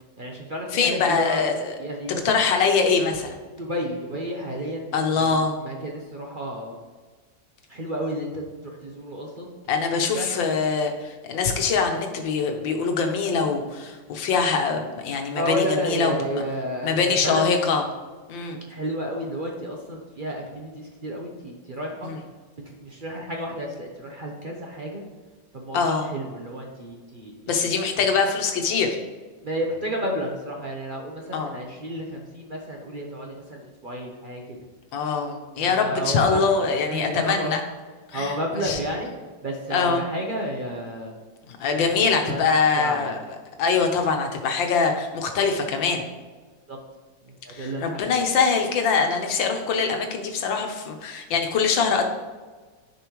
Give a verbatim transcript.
يعني عشان فعلا في فين حاجات اللي هو بقى يعني. تقترح عليا ايه مثلا؟ دبي دبي حاليا الله. مكان الصراحة حلو قوي اللي انت تروح تزوره اصلا. انا بشوف وفعلا آه، ناس كتير على النت بي- بيقولوا جميلة و... وفيها ح- يعني اه مباني لا لا جميلة يعني ومباني وفعلا شاهقة. امم. حلوة قوي اللي هو انت اصلا فيها اكتيفيتيز كتير قوي. انت انت رايحة امم. بت... مش رايحة لحاجة واحدة بس، لا انت رايحة لكذا حاجة. فالموضوع اه. حلو اللي هو انت انت بس دي محتاجة بقى فلوس كتير. ب- محتاجة مبلغ الصراحة. يعني لو اقول مثلا من اه. عشرين لخمسين مثلا، قولي هتقعدي مثلا اسبوعين حاجة كده. اه يا رب ان فهو شاء مب... الله، يعني اتمنى. هو هو مبلغ مش. يعني. بس اه. كحاجة هي جميل هتبقى. ممتعة يعني. ايوه طبعا هتبقى حاجة مختلفة كمان. بالظبط. يعني ده اللي انا ربنا حابه. يسهل كده، انا نفسي اروح كل الاماكن دي بصراحة في، يعني كل شهر